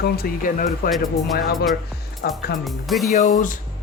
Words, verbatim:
so you get notified of all my other upcoming videos.